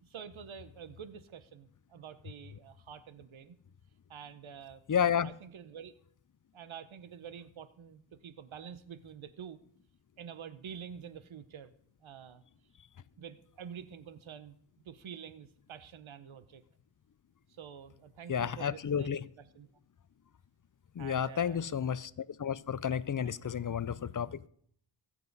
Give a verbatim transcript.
So it was a, a good discussion about the uh, heart and the brain, and uh, Yeah, I yeah. think it is very, and I think it is very important to keep a balance between the two in our dealings in the future, uh, with everything concerned to feelings, passion, and logic. So uh, thank you Yeah, for this uh, absolutely. discussion, and Yeah, thank uh, you so much. Thank you so much for connecting and discussing a wonderful topic.